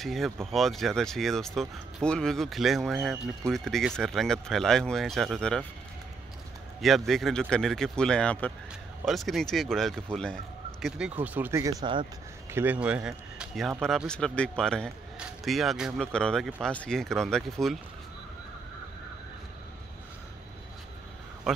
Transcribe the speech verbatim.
चाहिए, बहुत ज़्यादा चाहिए दोस्तों। फूल बिल्कुल खिले हुए हैं, अपनी पूरी तरीके से रंगत फैलाए हुए हैं चारों तरफ। ये आप देख रहे हैं जो कनेर के फूल हैं यहाँ पर, और इसके नीचे ये गुड़हल के फूल हैं, कितनी खूबसूरती के साथ खिले हुए हैं। यहाँ पर आप इस तरफ देख पा रहे हैं, तो ये आगे हम लोग करौंदा के पास, ये है करौंदा के फूल।